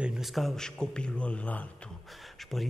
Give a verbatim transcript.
Noi născau și copilul altul. Și